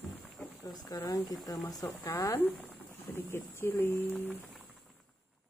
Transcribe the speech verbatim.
Terus sekarang kita masukkan sedikit chili.